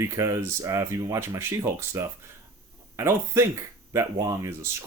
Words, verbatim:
because uh, if you've been watching my She-Hulk stuff, I don't think that Wong is a Skrull.